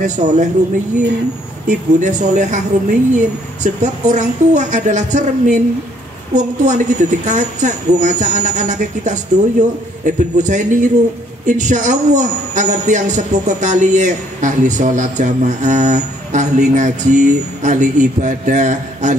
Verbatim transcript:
soleh rumiyin, ibunya solehah rumiyin. Sebab orang tua adalah cermin. Wong tua niki dadi kaca, go ngaca anak-anake kita sedoyo, eh ben bocah niru. Insya Allah agar tiang sepuh kekaliye ahli sholat jamaah, ahli ngaji, ahli ibadah, ahli